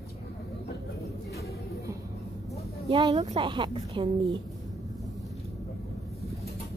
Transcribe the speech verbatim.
Yeah, it looks like Hex candy.